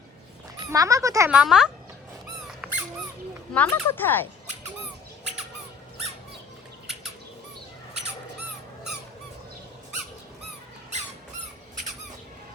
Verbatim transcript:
মামা কোথায়? মামা মামা কোথায়?